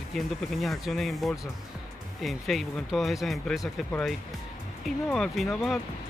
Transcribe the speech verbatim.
Haciendo pequeñas acciones en bolsa, en Facebook, en todas esas empresas que hay por ahí. Y no, al final vas a